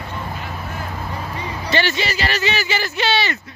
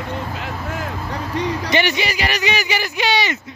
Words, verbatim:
Get his keys, get his keys, get his keys!